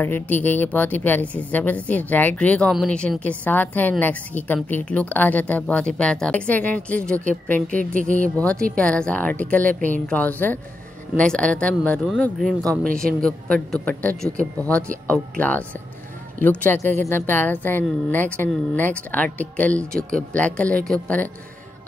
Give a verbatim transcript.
दी गई है। बहुत ही प्यारी सी जबरदस्ती रेड ग्रे कॉम्बिनेशन के साथ है। नेक्स्ट की कंप्लीट लुक आ जाता है बहुत ही प्यारा सा बैक साइड एंड स्लीव जो कि प्रिंटेड दी गई है। बहुत ही प्यारा सा आर्टिकल है, प्लेन ट्राउजर। नेक्स्ट आ जाता है मरून और ग्रीन कॉम्बिनेशन के ऊपर दुपट्टा जो कि बहुत ही आउट क्लास है। लुक चेक कर कितना प्यारा सा है। नेक्स्ट नेक्स्ट आर्टिकल जो कि ब्लैक कलर के ऊपर है